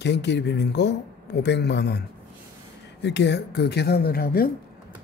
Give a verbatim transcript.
개인끼리 빌린 거 오백만 원. 이렇게 그 계산을 하면